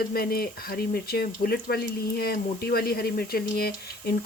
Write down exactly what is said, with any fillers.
मैंने हरी मिर्चें बुलेट वाली ली हैं, मोटी वाली हरी मिर्चें ली हैं। इनको